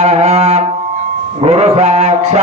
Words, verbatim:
గురు సాక్షాత్